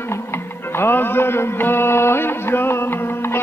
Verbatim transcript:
Azerbaycan